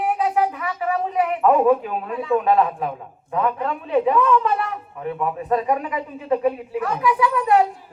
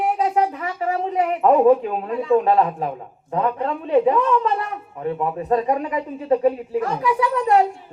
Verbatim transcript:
अशा दहा अकरा मुली आहेत. अहो हो किंवा म्हणून तोंडाला हात लावला. दहा अकरा मुली आहेत. मला अरे बापरे, सरकारनं काय तुमची दखल घेतली का? कशाबद्दल?